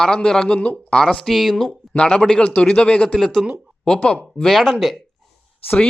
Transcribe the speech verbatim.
പറന്നിറങ്ങുന്നു, arrest ചെയ്യുന്നു, നടപടികൾ ത്വരിതവേഗത്തിലെത്തുന്നു. ഒപ്പം വേടൻ്റെ ശ്രീ